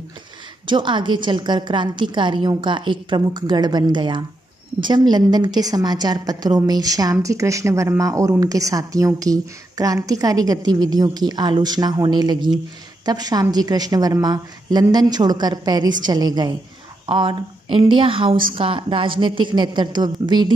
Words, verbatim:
जो आगे चलकर क्रांतिकारियों का एक प्रमुख गढ़ बन गया। जब लंदन के समाचार पत्रों में श्यामजी कृष्ण वर्मा और उनके साथियों की क्रांतिकारी गतिविधियों की आलोचना होने लगी, तब श्यामजी कृष्ण वर्मा लंदन छोड़कर पेरिस चले गए और इंडिया हाउस का राजनीतिक नेतृत्व वी डी